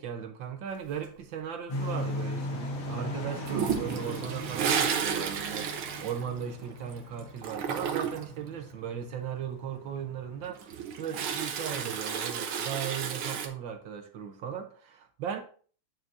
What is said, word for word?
geldim kanka. Hani garip bir senaryosu vardı böyle. Arkadaş böyle ormana falan. Ormanda işte bir tane katil var falan. Zaten işte bilirsin böyle senaryolu korku oyunlarında klasik bir hikaye böyle. Daha önce toplanır arkadaş grubu falan. Ben